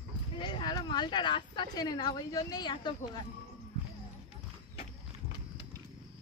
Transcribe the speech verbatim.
মালটা রাস্তা চেনে না, ওই জন্যই এত ভোগান।